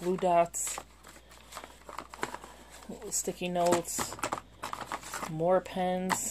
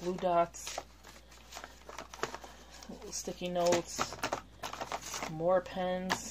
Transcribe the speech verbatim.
glue dots, little sticky notes, more pens.